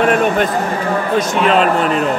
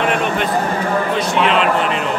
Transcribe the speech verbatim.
لوپس کشتی آلمانی رو